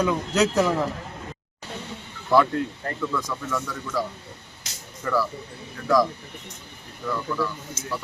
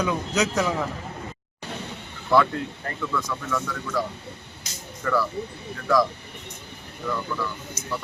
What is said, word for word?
జై తెలంగాణ. పార్టీ కుటుంబ సభ్యులందరూ కూడా ఇక్కడ జెండా మన